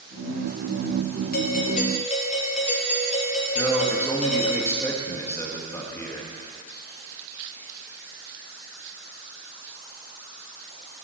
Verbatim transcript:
No, it's only the unexpectedness of us up here.